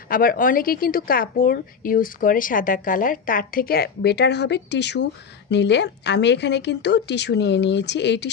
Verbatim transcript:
আবার অনেকে কিন্তু কাপড় ইউজ করে সাদা কালার, তার থেকে বেটার হবে টিস্যু নিলে। আমি এখানে কিন্তু টিস্যু নিয়ে নিয়েছি। এই